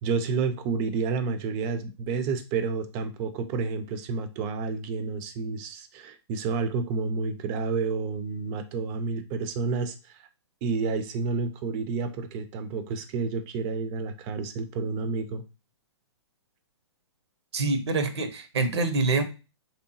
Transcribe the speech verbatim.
Yo sí lo descubriría la mayoría de veces, pero tampoco, por ejemplo, si mató a alguien o si s- hizo algo como muy grave o mató a mil personas, y ahí sí no lo encubriría porque tampoco es que yo quiera ir a la cárcel por un amigo. Sí, pero es que entra el dilema,